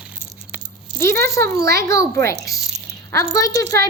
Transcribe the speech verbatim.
These are some Lego bricks. I'm going to try